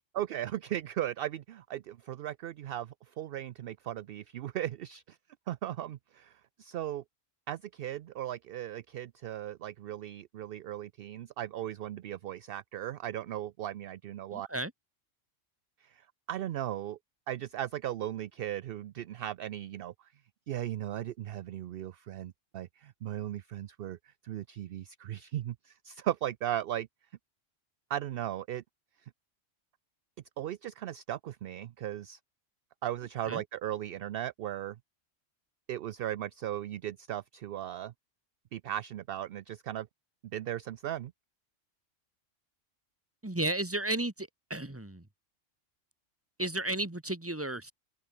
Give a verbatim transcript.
Okay, okay, good. I mean, I d for the record, you have full reign to make fun of me if you wish. Um, so, as a kid or, like, a a kid to, like, really, really early teens, I've always wanted to be a voice actor. I don't know well, I mean, I do know why. Okay. I don't know. I just as, like, a lonely kid who didn't have any, you know "Yeah, you know, I didn't have any real friends. My my only friends were through the T V screen." Stuff like that, like, I don't know, it it's always just kinda stuck with me 'cause I was a child of, Mhm. like, the early internet where it was very much so you did stuff to, uh, be passionate about, and it just kind of been there since then. Yeah, is there any t is there any particular